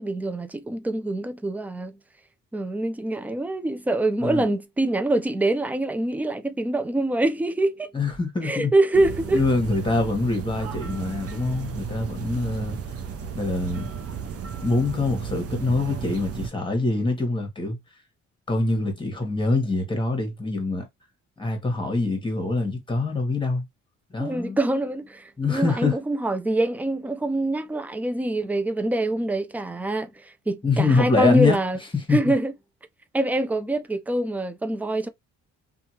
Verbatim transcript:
Bình thường là chị cũng tưng hứng các thứ à. Ờ, nên chị ngại quá, chị sợ mỗi Ừ. lần tin nhắn của chị đến là anh ấy lại nghĩ lại cái tiếng động không ấy. Nhưng mà người ta vẫn reply chị mà đúng không, người ta vẫn uh, uh, muốn có một sự kết nối với chị mà chị sợ gì. Nói chung là kiểu coi như là chị không nhớ gì về cái đó đi, ví dụ mà ai có hỏi gì kêu ủa làm gì có đâu biết đâu đó. Thì có nữa. Nhưng mà anh cũng không hỏi gì, anh anh cũng không nhắc lại cái gì về cái vấn đề hôm đấy cả, thì cả hai Không lẽ coi anh như nhắc. là em em có biết cái câu mà con voi trong